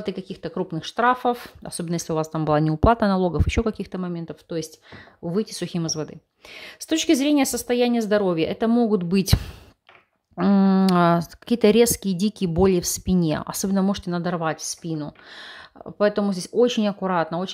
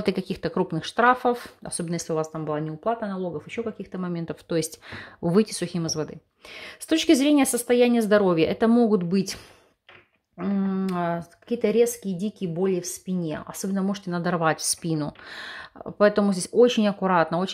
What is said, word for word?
каких-то крупных штрафов, особенно если у вас там была неуплата налогов, еще каких-то моментов, то есть выйти сухим из воды. С точки зрения состояния здоровья, это могут быть какие-то резкие, дикие боли в спине, особенно можете надорвать в спину, поэтому здесь очень аккуратно, очень